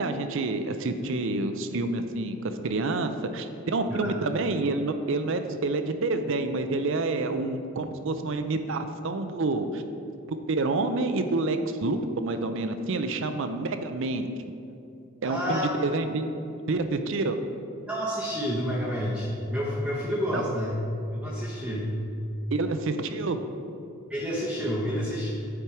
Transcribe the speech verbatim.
a gente assistir os filmes assim com as crianças. Tem um filme também, ele não, ele não é, ele é de desenho, mas ele é um, como se fosse uma imitação do Super-Homem e do Lex Luthor, mais ou menos assim. Ele chama Megamente. É um ah, filme de desenho. Você assistiu? Não assisti do Megamente. Meu, meu filho gosta, né? Eu não assisti. Ele assistiu? Ele assistiu, ele assistiu.